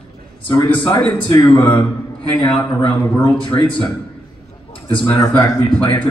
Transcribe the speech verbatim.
So we decided to uh, hang out around the World Trade Center. As a matter of fact, we planted